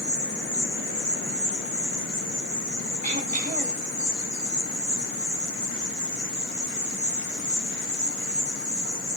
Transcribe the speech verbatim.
(no speech)